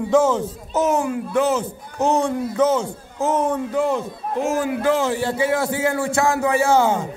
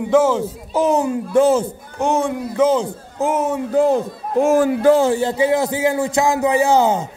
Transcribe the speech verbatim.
dos, un, dos, un, dos, un, dos, un, dos. Y aquellos siguen luchando allá.